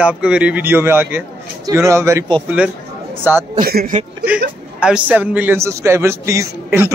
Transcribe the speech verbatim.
आपको मेरी वीडियो में आके, you know I am very popular, साथ I have seven million subscribers, please